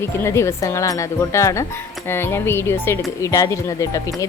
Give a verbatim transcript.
ഇരിക്കുന്ന ദിവസങ്ങളാണ്. അതുകൊണ്ടാണ് ഞാൻ വീഡിയോസ് എടു ഇടാതിരുന്നത് കേട്ടോ. പിന്നെ